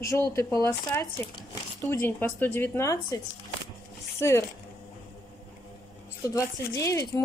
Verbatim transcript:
Желтый полосатик, студень по сто девятнадцать, сыр сто двадцать девять.